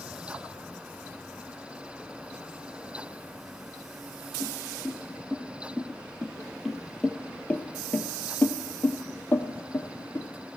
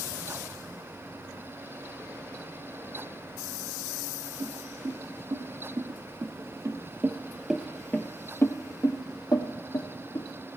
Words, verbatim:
(no speech)